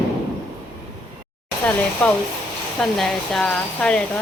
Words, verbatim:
चालू आहे पाऊस संध्याकाळच्या साडेआठ वाजता